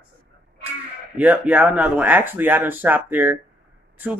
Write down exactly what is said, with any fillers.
Yep, yeah, another one. Actually, I done shopped there two